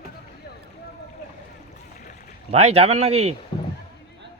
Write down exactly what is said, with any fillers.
ভাই যাবেন নাকি?